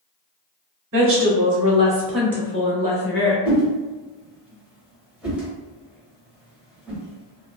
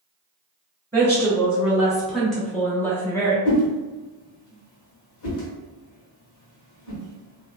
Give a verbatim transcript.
Vegetables were less plentiful and less varied.